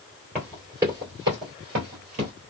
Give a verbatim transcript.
(no speech)